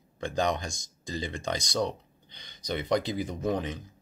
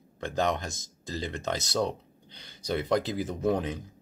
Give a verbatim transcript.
but thou hast delivered thy soul. So if I give you the warning